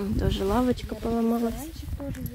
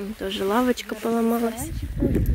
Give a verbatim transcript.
Тоже лавочка поломалась.